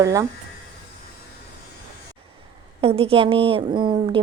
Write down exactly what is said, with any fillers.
করলাম। একদিকে আমি